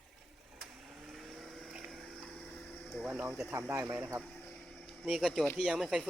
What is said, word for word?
ดูว่าน้องจะทำได้ไหมนะครับนี่ก็โจทย์ที่ยังไม่เคยฝึก